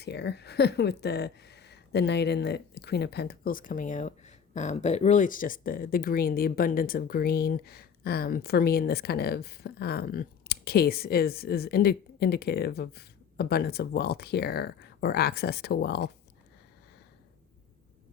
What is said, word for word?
here with the the Knight and the, the Queen of Pentacles coming out. Um, but really it's just the, the green, the abundance of green um, for me in this kind of um, case is, is indi indicative of abundance of wealth here, or access to wealth.